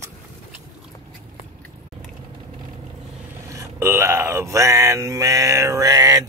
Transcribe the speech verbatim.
Love and marriage.